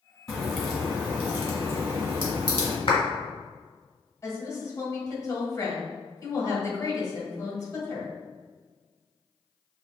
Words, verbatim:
As Missus Wilmington's old friend, you will have the greatest influence with her.